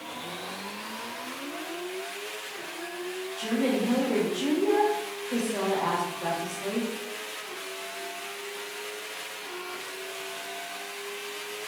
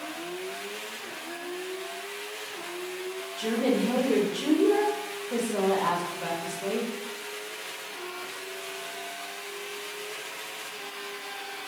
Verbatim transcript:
German Hilliard Junior? Priscilla asked breathlessly.